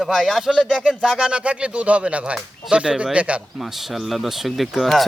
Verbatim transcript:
ভাই আসলে দেখেন জায়গা না থাকলে দুধ হবে না ভাই। দর্শক দেখান, মাশাআল্লাহ দর্শক দেখতে পাচ্ছেন।